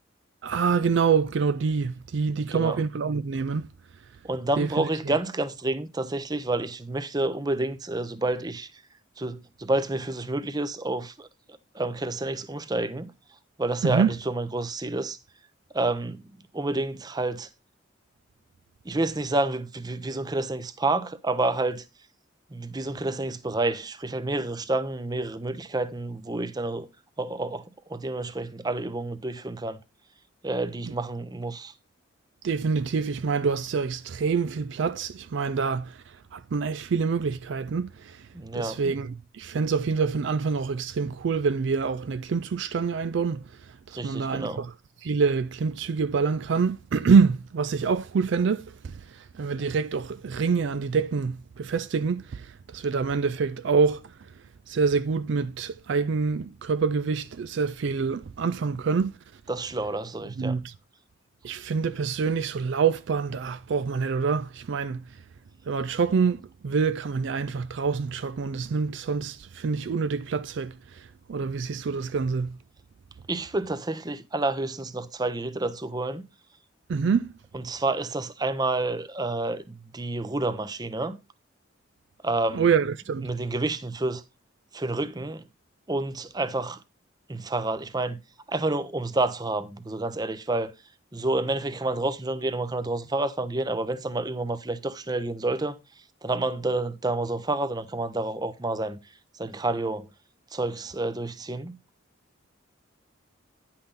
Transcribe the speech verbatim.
Ah, genau, genau die. Die, die kann man auf Genau. jeden Fall auch mitnehmen. Und dann brauche ich Definitiv. ganz, ganz dringend tatsächlich, weil ich möchte unbedingt, äh, sobald ich, so, sobald es mir physisch möglich ist, auf ähm, Calisthenics umsteigen, weil das ja eigentlich Mhm. so mein großes Ziel ist. Ähm, unbedingt halt, ich will jetzt nicht sagen wie, wie, wie so ein Calisthenics Park, aber halt wie, wie so ein Calisthenics Bereich. Sprich halt mehrere Stangen, mehrere Möglichkeiten, wo ich dann auch, auch, auch, auch dementsprechend alle Übungen durchführen kann, äh, die ich machen muss. Definitiv. Ich meine, du hast ja extrem viel Platz. Ich meine, da hat man echt viele Möglichkeiten. Ja, Deswegen, ich fände es auf jeden Fall für den Anfang auch extrem cool, wenn wir auch eine Klimmzugstange einbauen, dass man richtig, da genau. einfach viele Klimmzüge ballern kann. Was ich auch cool fände, wenn wir direkt auch Ringe an die Decken befestigen, dass wir da im Endeffekt auch sehr, sehr gut mit Eigenkörpergewicht sehr viel anfangen können. Das ist schlau, da hast du recht, ja. Und ich finde persönlich so Laufband, ach, braucht man nicht, oder? Ich meine, wenn man joggen will, kann man ja einfach draußen joggen und es nimmt sonst, finde ich, unnötig Platz weg. Oder wie siehst du das Ganze? Ich würde tatsächlich allerhöchstens noch zwei Geräte dazu holen. Mhm. Und zwar ist das einmal äh, die Rudermaschine Oh ähm, ja, das stimmt. mit den Gewichten fürs, für den Rücken und einfach ein Fahrrad. Ich meine, einfach nur, um es da zu haben, so ganz ehrlich, weil so im Endeffekt kann man draußen joggen gehen und man kann auch draußen Fahrrad fahren gehen, aber wenn es dann mal irgendwann mal vielleicht doch schnell gehen sollte, dann hat man da, da mal so ein Fahrrad und dann kann man darauf auch mal sein, sein Cardio-Zeugs äh, durchziehen.